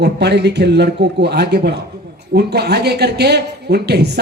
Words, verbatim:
और पढ़े लिखे लड़कों को आगे बढ़ाओ, उनको आगे करके उनके हिस्सा